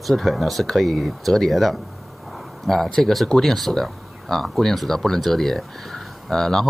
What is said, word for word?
支腿呢是可以折叠的，啊，这个是固定式的，啊，固定式的不能折叠，呃，然后。